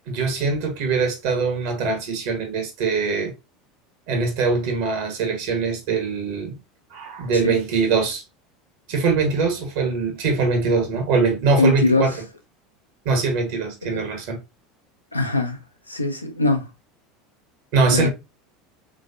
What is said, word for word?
Yo siento que hubiera estado una transición en este, en estas últimas elecciones del, del Sí, veintidós. ¿Sí fue el veintidós o fue el...? Sí, fue el veintidós, ¿no? O el veinte, no, fue el veinticuatro. veintidós. No, sí, el veintidós, tienes razón. Ajá, sí, sí, no. No, es el,